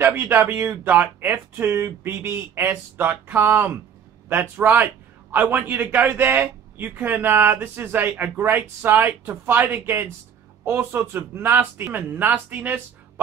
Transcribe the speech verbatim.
w w w dot f two b b s dot com. That's right. I want you to go there. You can, uh, this is a, a great site to fight against all sorts of nasty and nastiness.